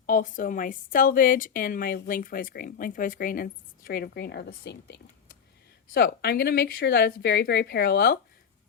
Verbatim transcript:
also my selvage and my lengthwise grain. Lengthwise grain and straight of grain are the same thing. So I'm going to make sure that it's very, very parallel.